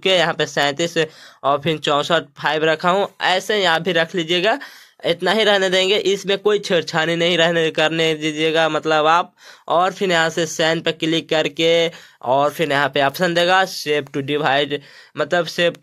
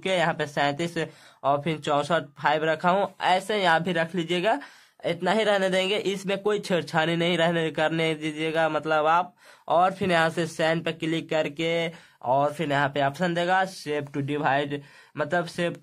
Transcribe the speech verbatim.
के यहाँ पे सैंतीस और फिर चौंसठ फाइव रखा हूँ, ऐसे यहाँ भी रख लीजिएगा। इतना ही रहने देंगे, इसमें कोई छेड़छाड़ी नहीं रहने करने दीजिएगा मतलब आप। और फिर यहाँ से सेंड पे क्लिक करके और फिर यहाँ पे ऑप्शन देगा सेव टू डिवाइड, मतलब सेव